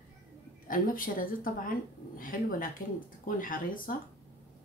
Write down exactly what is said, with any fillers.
المبشرة دي طبعا حلوة، لكن تكون حريصة